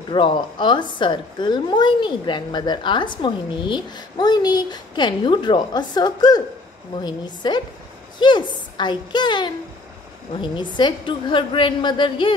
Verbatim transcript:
Draw a circle, Mohini. Grandmother asked Mohini, Mohini, can you draw a circle? Mohini said, yes, I can. Mohini said to her grandmother, yes.